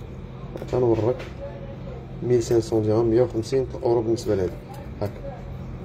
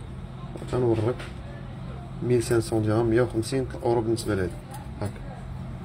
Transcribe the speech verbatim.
غنوريك مية وخمسمية درهم مية وخمسين اورو بالنسبه لهادي هاك.